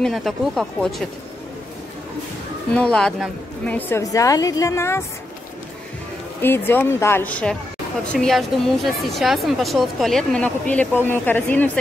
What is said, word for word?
Именно такую, как хочет. Ну ладно, мы все взяли для нас. Идем дальше. В общем, я жду мужа сейчас. Он пошел в туалет. Мы накупили полную корзину.